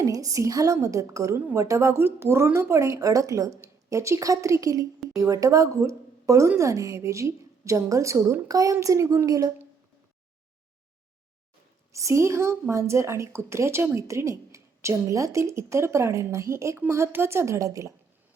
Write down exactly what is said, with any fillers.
त्याने सिंहाला मदत करून वटवाघूळ पूर्णपणे अडकलं याची खात्री केली. वटवाघूळ पळून जाण्याऐवजी जंगल सोडून कायमचं निघून गेलं. सिंह, मांजर आणि कुत्र्याच्या मैत्रीने जंगलातील इतर प्राण्यांनाही एक महत्त्वाचा धडा दिला.